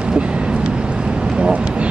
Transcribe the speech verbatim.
Ja.